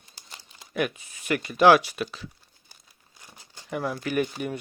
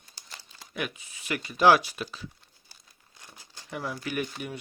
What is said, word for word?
Evet, şu şekilde açtık. Hemen bilekliğimizi